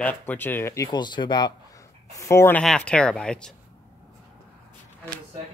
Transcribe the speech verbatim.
which equals to about four and a half terabytes. And the second